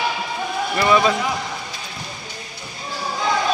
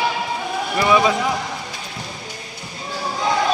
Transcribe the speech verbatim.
Lumabas.